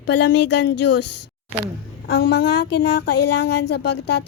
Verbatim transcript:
Palamigan juice. Ang mga kinakailangan sa pagtatapos